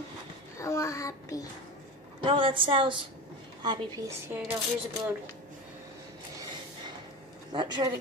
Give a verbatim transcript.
I want happy. No, that's Sal's happy piece. Here you go. Here's a balloon. Not trying to